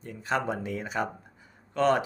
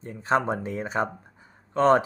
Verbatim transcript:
เย็นค่ำวันนี้นะครับก็